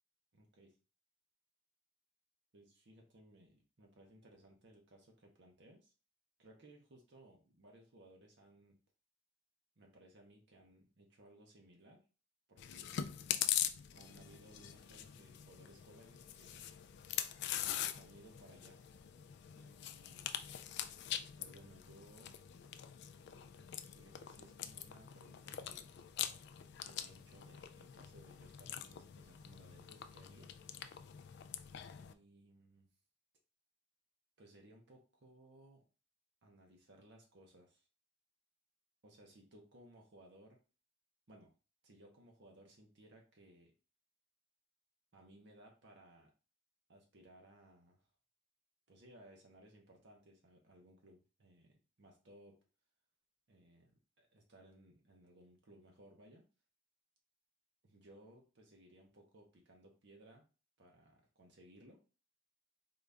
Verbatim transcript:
Ok, pues fíjate, me, me parece interesante el caso que planteas. Creo que justo varios jugadores han, me parece a mí que han hecho algo similar, porque han habido muchos eh, jugadores jóvenes que han ido para allá. Por lo menos yo, no sé si es como una política que se ha hecho en el caso de los países como de y pues sería un poco analizar las cosas. O sea, si tú como jugador, bueno, si yo como jugador sintiera que a mí me da para aspirar a, pues ir a escenarios importantes, a, a algún club eh, más top, eh, estar en, en algún club mejor, vaya, yo pues seguiría un poco picando piedra para conseguirlo.